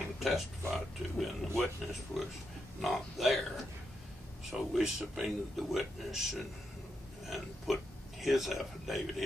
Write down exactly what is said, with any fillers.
testified to, and the witness was not there. So we subpoenaed the witness and, and put his affidavit